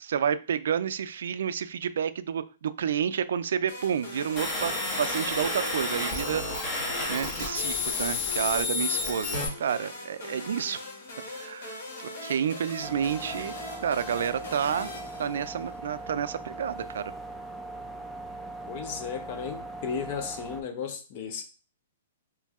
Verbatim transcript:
você vai pegando esse feeling, esse feedback do, do cliente, é quando você vê, pum, vira um outro paciente da outra coisa, aí vira, né, psíquico, né, que é a área da minha esposa. Cara, é, é nisso. Porque, infelizmente, cara, a galera tá, tá, nessa, tá nessa pegada, cara. Pois é, cara, é incrível assim um negócio desse.